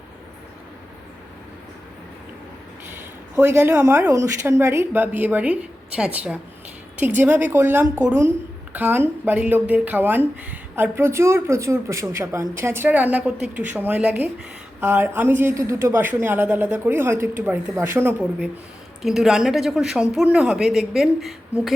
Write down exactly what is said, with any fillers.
হয়ে গেল আমার অনুষ্ঠান বাড়ির বা বিয়ে বাড়ির ছ্যাঁচড়া। ঠিক যেভাবে করলাম করুন, খান, বাড়ির লোকদের খাওয়ান আর প্রচুর প্রচুর প্রশংসা পান। ছ্যাঁচড়া রান্না করতে একটু সময় লাগে, আর আমি যেহেতু দুটো বাসনে আলাদা আলাদা করি, হয়তো একটু বাড়িতে বাসনও পড়বে, কিন্তু রান্নাটা যখন সম্পূর্ণ হবে দেখবেন মুখে